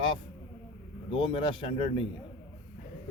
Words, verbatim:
दो मेरा स्टैंडर्ड नहीं है।